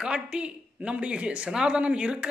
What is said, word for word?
காட்டி நம்முடைய சனாதனம் இருக்க